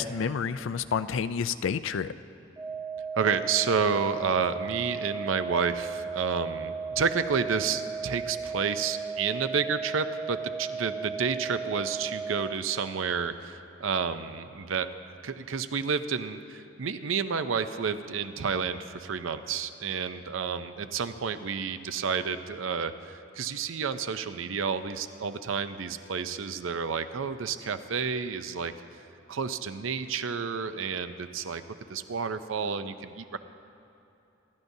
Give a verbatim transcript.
memory from a spontaneous day trip? Okay, so uh, me and my wife, um, technically this takes place in a bigger trip, but the, the, the day trip was to go to somewhere um, that, because we lived in, me, me and my wife lived in Thailand for three months. And um, at some point we decided, because uh, you see on social media all these all the time, these places that are like, oh, this cafe is like close to nature, and it's like, look at this waterfall, and you can eat right